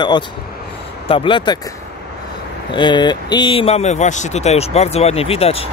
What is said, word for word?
od tabletek i mamy właśnie tutaj już bardzo ładnie widać